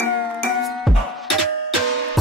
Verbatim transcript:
(no speech)